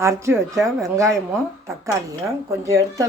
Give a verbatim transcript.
அரைச்சி வச்ச வெங்காயமும் தக்காளியும் கொஞ்சம் எடுத்து